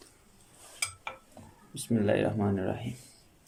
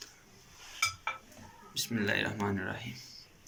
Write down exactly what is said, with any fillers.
बिस्मिल्लाहिर्रहमानिर्रहीम।